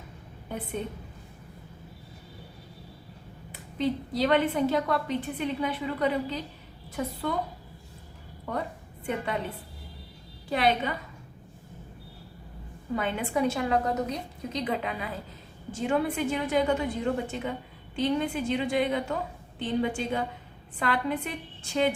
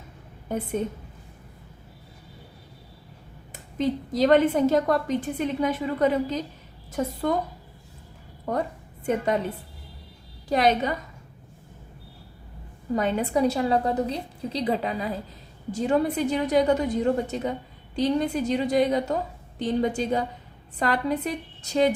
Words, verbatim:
ऐसे। ये वाली संख्या को आप पीछे से लिखना शुरू करोगे, छह सौ और सैंतालीस, क्या आएगा, माइनस का निशान लगा दोगे क्योंकि घटाना है। जीरो में से जीरो जाएगा तो जीरो बचेगा, तीन में से जीरो जाएगा तो तीन बचेगा, सात में से छः